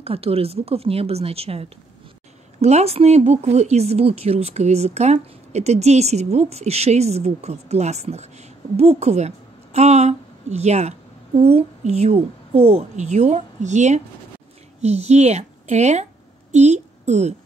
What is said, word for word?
которые звуков не обозначают. Гласные буквы и звуки русского языка – это десять букв и шесть звуков гласных. Буквы А, Я, У, Ю, О, Ё, Е, Е, Э и И.